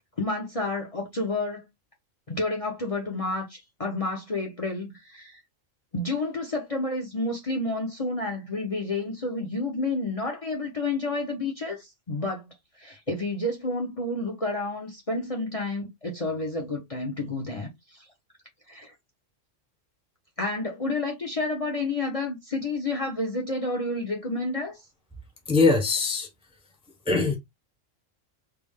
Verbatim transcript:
Months are October, during October to March or March to April. June to September is mostly monsoon and it will be rain, so you may not be able to enjoy the beaches. But if you just want to look around, spend some time, it's always a good time to go there. And would you like to share about any other cities you have visited or you will recommend us? Yes.